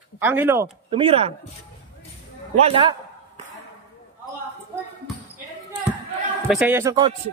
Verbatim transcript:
Angelo, tumira. Wala. May sayas ng coach.